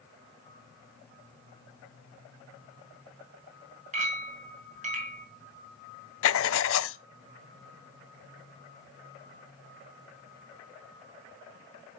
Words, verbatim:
(no speech)